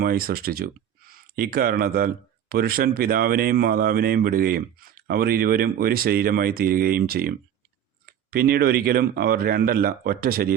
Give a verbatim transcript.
മായി സൃഷ്ടിച്ചു. ഇക്കാരണത്താൽ പുരുഷൻ പിതാവിനെയും മാതാവിനെയും വിടുകയും അവർ ഇരുവരും ഒരു ശരീരമായി തീരുകയും ചെയ്യും. പിന്നീട് ഒരിക്കലും അവർ രണ്ടല്ല, ഒറ്റ ശരീരം